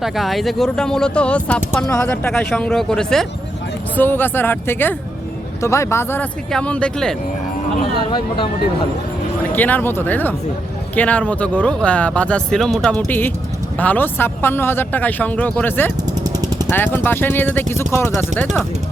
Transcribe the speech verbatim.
টাকা। এই যে গরুটা মূলত ছাপ্পান্ন হাজার টাকায় সংগ্রহ করেছে চৌগাছার হাট থেকে। তো ভাই বাজার আজকে কেমন দেখলেন? বাজার ভাই মোটামুটি ভালো, মানে কেনার মতো, তাই তো? কেনার মতো গরু বাজার ছিল মোটামুটি ভালো। ছাপ্পান্ন হাজার টাকায় সংগ্রহ করেছে। এখন বাসায় নিয়ে যেতে কিছু খরচ আছে, তাই তো?